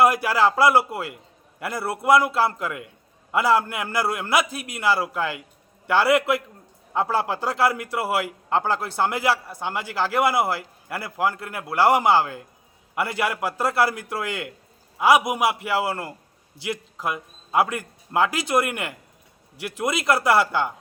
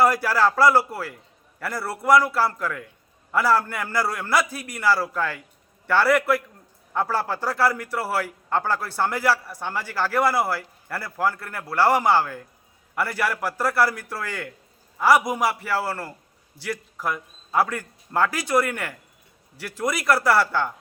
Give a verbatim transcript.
હોય ત્યારે આપણા લોકોએ એને રોકવાનું કામ કરે અને અમને એમને એમનાથી બી ના રોકાય ત્યારે કોઈક આપણા પત્રકાર મિત્રો હોય, આપણા કોઈ સામાજિક સામાજિક આગેવાનો હોય એને ફોન કરીને બોલાવવામાં આવે અને જ્યારે પત્રકાર મિત્રોએ આ ભૂમાફિયાઓનો જે આપણી માટી ચોરીને જે ચોરી કરતા હતા